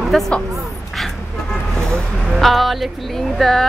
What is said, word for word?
Das war's. Ah, olha que linda!